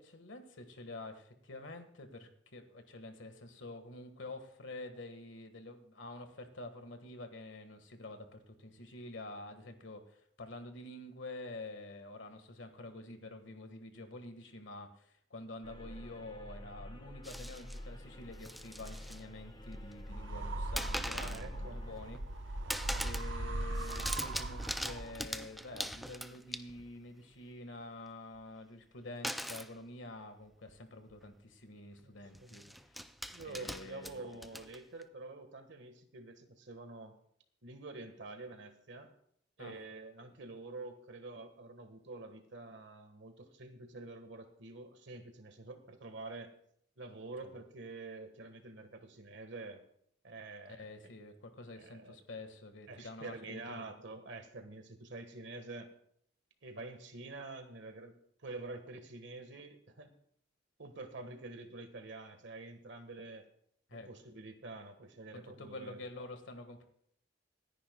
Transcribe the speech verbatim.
Eccellenze ce le ha effettivamente perché eccellenze nel senso comunque offre dei- delle- ha un'offerta formativa che non si trova dappertutto in Sicilia, ad esempio parlando di lingue, eh, ora non so se è ancora così per ovvi motivi geopolitici, ma quando andavo io era l'unico ateneo in tutta la Sicilia che offriva insegnamenti di, di lingua russa, Ah, che erano ecco. buoni. E poi comunque, beh, a livello di medicina, giurisprudenza, economia, comunque ha sempre avuto tantissimi studenti. Io studiavo E... lettere, però avevo tanti amici che invece facevano lingue orientali a Venezia Ah, e anche loro credo avranno avuto la vita molto semplice a livello lavorativo, semplice nel senso per trovare lavoro perché chiaramente il mercato cinese è, eh, sì, è qualcosa che sento è- spesso, che è ti dà una mano tesa. sterminato, è sterminato. Se tu sei cinese e vai in Cina, nella gra- puoi lavorare per i cinesi o per fabbriche addirittura italiane, cioè hai entrambe le, le Eh, possibilità, no? Puoi scegliere con tutto proprio quello che dove. loro stanno comprando.